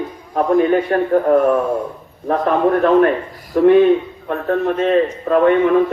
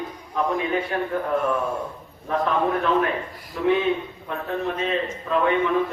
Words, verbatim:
आपण इलेक्शन ला सामोरे जाऊ नये. तुम्ही फलटणमध्ये प्रभावी म्हणून